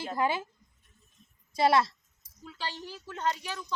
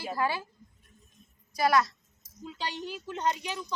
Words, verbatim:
घरे चला कुल कहीं कुल हरियर